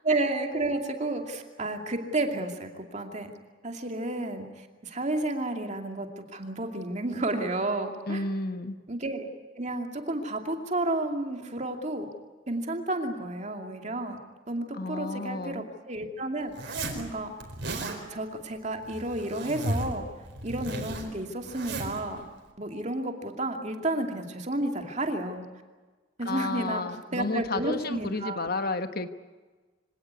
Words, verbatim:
네. 그래 가지고 아 그때 배웠어요 그 오빠한테. 사실은 사회생활이라는 것도 방법이 있는 거래요. 음. 이게 그냥 쪼끔 바보처럼 굴어도 괜찮다는 거예요 오히려. 너무 똑부러지게 할 필요 어. 없이 일단은 뭔가 어 저가 제가 이러이러해서 이런 이런 게 있었습니다. 뭐 이런 것보다 일단은 그냥 죄송합니다를 하래요. "죄송합니다. 아. 제가 "너무 잘 자존심 몰랐습니다." 부리지 말아라." 이렇게